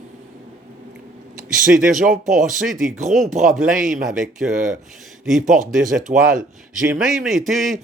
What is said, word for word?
c'est déjà passé des gros problèmes avec euh, les portes des étoiles. J'ai même été